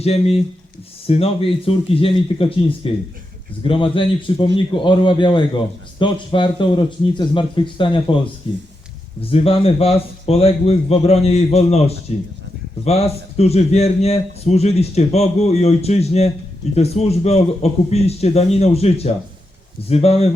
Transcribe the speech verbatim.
Ziemi, synowie i córki ziemi tykocińskiej, zgromadzeni przy pomniku Orła Białego w sto czwartą rocznicę zmartwychwstania Polski, wzywamy was, poległych w obronie jej wolności, was, którzy wiernie służyliście Bogu i Ojczyźnie i tę służbę okupiliście daniną życia. Wzywamy